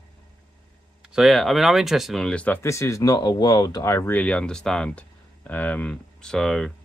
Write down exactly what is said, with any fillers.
So yeah, I mean, I'm interested in all this stuff. This is not a world that I really understand. Um, so